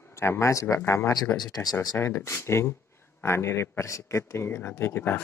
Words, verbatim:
Sama juga kamar juga sudah selesai untuk dinding. Nah, ini repair sedikit, nanti kita